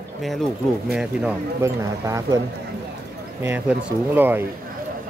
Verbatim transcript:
แม่ลูกลูกแม่พี่น้องเบิ้งหน้าตาเพิ่นแม่เพิ่นสูงร้อย